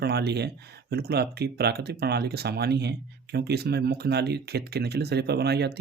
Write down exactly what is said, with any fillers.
प्रणाली है बिल्कुल आपकी प्राकृतिक प्रणाली के समान ही है, क्योंकि इसमें मुख्य नाली खेत के निचले सिरे पर बनाई जाती है